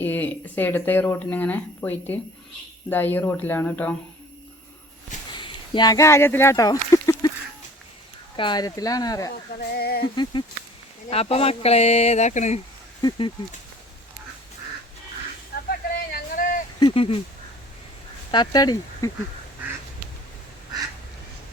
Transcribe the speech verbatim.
ഈ സൈഡത്തെ റോട്ടിനിങ്ങനെ പോയിട്ട് ഇതാ ഈ റോട്ടിലാണ് കേട്ടോ. ഞാൻ കാര്യത്തിലാട്ടോ കാര്യത്തിലാണ് അറിയാം. അപ്പൊ മക്കളെ ഇതാക്കണ് തട്ടടി